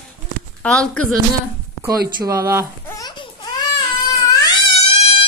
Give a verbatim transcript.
Al kızını koy çuvala.